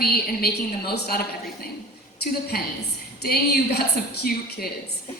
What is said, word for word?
feet and making the most out of everything. To the Pennies. Dang, you got some cute kids.